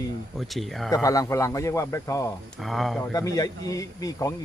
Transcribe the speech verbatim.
โอจิก็ฝรั่งฝรั่งก็เรียกว่าแบล็คทอร์ก็มีมีของ